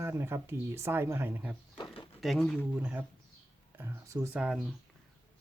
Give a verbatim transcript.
านนะครับที่ไส้มาให้นะครับแตงยูนะครับซูซาน